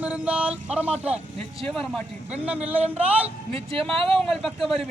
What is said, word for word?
இருந்தால் வரமாட்டேன். நிச்சயம் வரமாட்டேன். பின்னம் இல்லை என்றால் நிச்சயமாக உங்கள் பக்கம் வருவேன்.